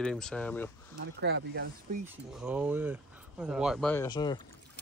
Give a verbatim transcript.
him, Samuel. Not a crappie, you got a species. Oh, yeah. What's a white bass there.